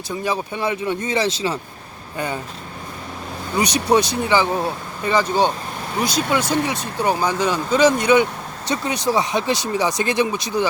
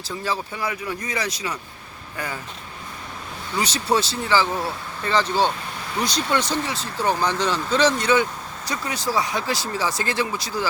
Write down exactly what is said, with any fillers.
정리하고 평화를 주는 유일한 신은 예, 루시퍼 신이라고 해가지고 루시퍼를 섬길 수 있도록 만드는 그런 일을 적그리스도가 할 것입니다. 세계정부 지도자